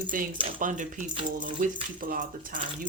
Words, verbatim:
things up under people or with people all the time. You